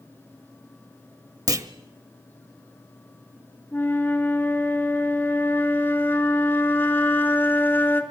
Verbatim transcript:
(no speech)